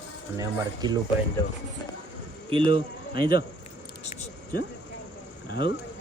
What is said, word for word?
અને અમારે કિલો પાઈને જો કિલો અહીં જો જો આવું